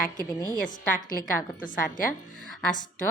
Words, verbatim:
ಹಾಕಿದ್ದೀನಿ. ಎಷ್ಟು ಹಾಕ್ಲಿಕ್ಕೆ ಆಗುತ್ತೋ ಸಾಧ್ಯ ಅಷ್ಟು.